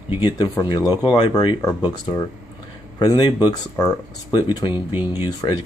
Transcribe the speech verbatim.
You get them from your local library or bookstore. Present-day books are split between being used for education